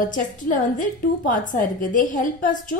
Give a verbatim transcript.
chestல வந்து two parts இருக்கு. They help us to